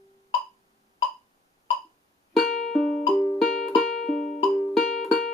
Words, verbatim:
(no speech)